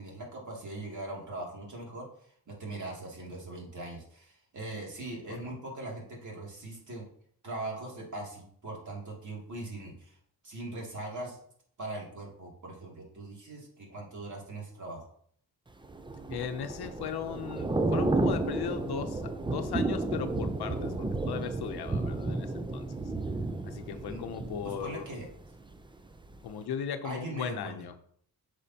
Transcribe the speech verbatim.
tenés la capacidad de llegar a un trabajo mucho mejor, no terminás haciendo eso veinte años. Eh, sí, es muy poca la gente que resiste trabajos de- así por tanto tiempo y sin, sin rezagas para el cuerpo. Por ejemplo, tú dices que cuánto duraste en ese trabajo. En ese fueron, fueron como de perdido dos, dos años, pero por partes, porque todavía estudiaba, ¿verdad? En ese entonces. Así que fue como Mm, Pues ponle por, que como yo diría, como un año y buen medio, ponle. año.